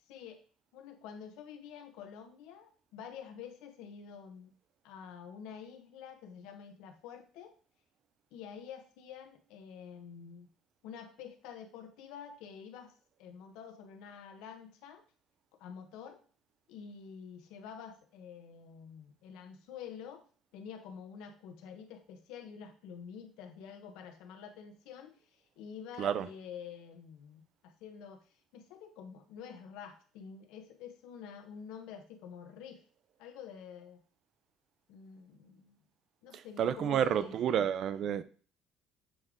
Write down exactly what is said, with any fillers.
Sí, un- cuando yo vivía en Colombia, varias veces he ido a una isla que se llama Isla Fuerte y ahí hacían em, una pesca deportiva que ibas eh, montado sobre una lancha a motor y llevabas em, el anzuelo, tenía como una cucharita especial y unas plumitas y algo para llamar la atención, y iba Claro. em, haciendo, me sale como, no es rafting, es, es una, un nombre así como riff, algo de, mm, no sé Tal bien vez cómo como de se dice. rotura, de,